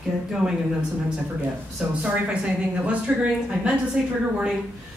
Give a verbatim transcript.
get going, and then sometimes I forget. So sorry if I say anything that was triggering. I meant to say trigger warning.